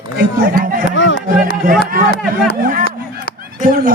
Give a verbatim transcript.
itu